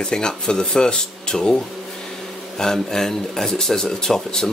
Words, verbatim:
Everything up for the first tool, um, and as it says at the top, it's a